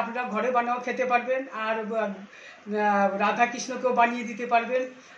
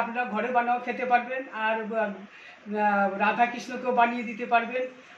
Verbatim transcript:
আপনারা ঘরে বানাও খেতে পারবেন আর রাধা কৃষ্ণকেও বানিয়ে দিতে পারবেন।